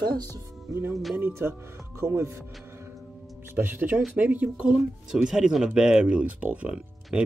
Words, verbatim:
first of, you know, many to come with specialty drinks, maybe you would call them. So his head is on a very loose ball joint.